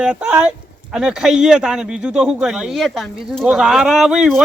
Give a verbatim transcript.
અને ખાઈએ તાને બીજું તો શું કરીએ? ખાઈએ તાને બીજું તો હારા ભાઈ